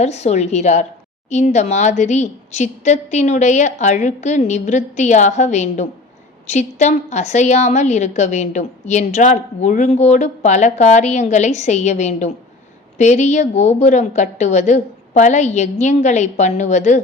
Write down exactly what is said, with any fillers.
அவர் சொல்கிறார். இந்த மாதிரி சித்தத்தினுடைய அழுக்கு நிவிருத்தியாக வேண்டும், சித்தம் அசையாமல் இருக்க வேண்டும் என்றால் ஒழுங்கோடு பல காரியங்களை செய்ய வேண்டும். பெரிய கோபுரம் கட்டுவது, பல யஜ்ஞங்களை பண்ணுவது